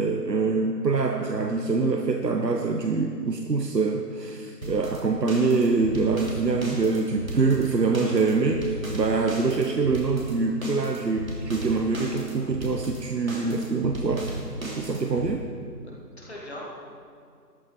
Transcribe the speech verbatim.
Un plat traditionnel fait à base du couscous euh, accompagné de la viande du bœuf vraiment germé. Bah, je vais chercher le nom du plat, je, je te demanderai pour que toi aussi tu l'expérimentes toi. Ça te convient?